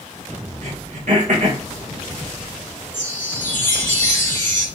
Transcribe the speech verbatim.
(no speech)